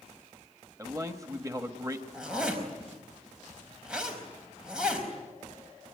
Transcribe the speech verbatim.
At length we beheld a great